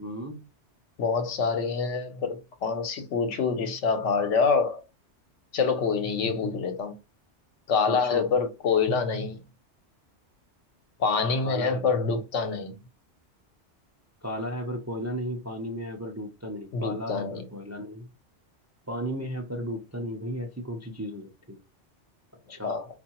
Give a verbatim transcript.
हम्म। बहुत सारी हैं पर कौन सी पूछूं जिससे आप हार जाओ। चलो कोई नहीं, ये पूछ लेता हूँ। काला है पूछो। पर कोयला नहीं, पानी में काला है है पर डूबता नहीं। काला है पर कोयला नहीं, पानी में है पर डूबता नहीं। काला डूबता है पर नहीं। कोयला नहीं, पानी में है पर डूबता नहीं। भाई ऐसी कौन सी चीज हो सकती है? अच्छा। हाँ,